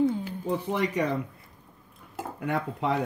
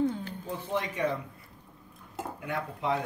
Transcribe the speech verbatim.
Mm. Well, it's like um, an apple pie.